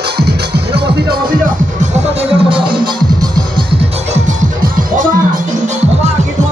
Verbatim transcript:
Mira, bolsillo, bolsillo. Opa, bolsillo, opa. Opa, opa, aquí tú.